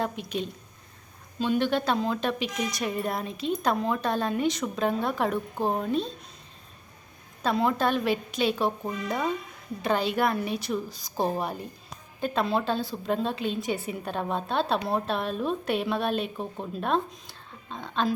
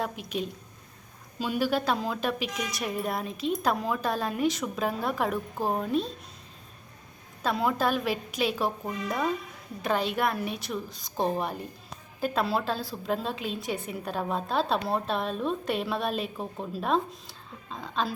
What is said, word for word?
Pickle. ముందుగా tomato pickle చేయడానికి టమోటాలన్నీ శుభ్రంగా కడుక్కొని టమోటాలు వెట్ లేకోకుండా డ్రైగా అన్నీ చూసుకోవాలి. అంటే టమోటాలు శుభ్రంగా క్లీన్ చేసిన తర్వాత టమోటాలు తేమగా లేకోకుండా